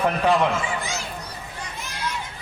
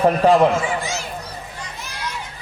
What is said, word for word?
पंचावन्न